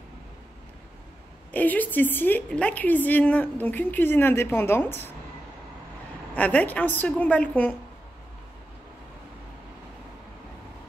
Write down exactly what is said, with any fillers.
Et juste ici, la cuisine. Donc une cuisine indépendante avec un second balcon.